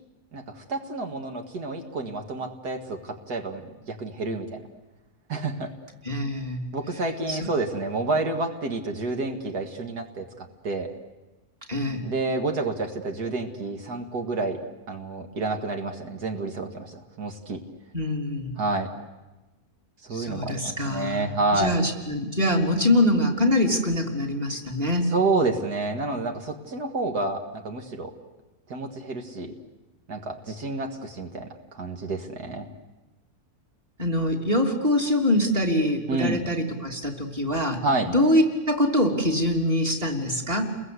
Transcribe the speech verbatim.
なんかふたつのものの機能いっこにまとまったやつを買っちゃえば逆に減るみたいな。へえ、僕最近そうですね、モバイルバッテリーと充電器が一緒になったやつ買って、ええ。で、ごちゃごちゃしてた充電器さんこぐらい、あの、いらなくなりましたね。全部売りさばきました。その好き。うん。はい。そういうのそうでもありますか。ね。じゃあ、はい。しじゃあ、持ち物がかなり少なくなりましたね。そうですね。なので、なんかそっちの方が、なんかむしろ手持ち減るし、なんか自信がつくしみたいな感じですね。あの、洋服を処分したり、売られうん。たりとかしたときは、はい。どういったことを基準にしたんですか？